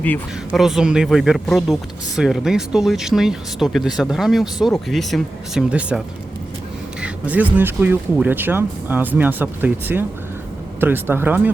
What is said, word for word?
Розумний вибір, продукт сирний столичний, сто п'ятдесят грамів, сорок вісім сімдесят. Зі знижкою куряча з м'яса птиці, триста грамів,